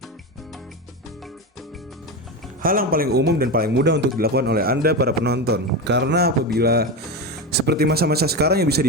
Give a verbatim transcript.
Hal yang paling umum dan paling mudah untuk dilakukan oleh Anda para penonton, karena apabila seperti masa-masa sekarang yang bisa